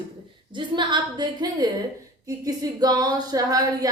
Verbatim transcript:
जिसमें आप देखेंगे कि किसी गांव शहर या